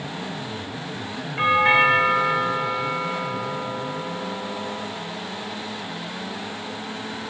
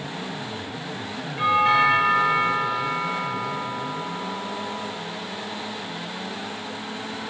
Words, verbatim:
(no speech)